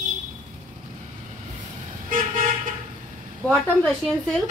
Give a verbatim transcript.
bottom Russian silk,